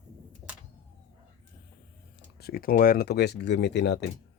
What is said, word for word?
So itong wire na to guys gagamitin natin.